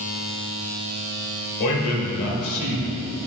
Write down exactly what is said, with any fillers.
Oakland, not C.